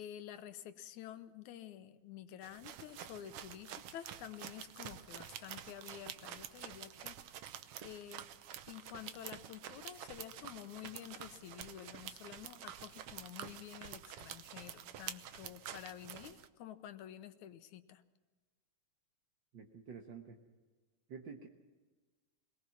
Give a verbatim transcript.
Eh, la recepción de migrantes o de turistas también es como que bastante abierta. Yo te diría que eh, en cuanto a la cultura sería como muy bien recibido. El venezolano acoge como muy bien el extranjero, tanto para vivir como cuando vienes de visita. Mira, qué interesante. Fíjate que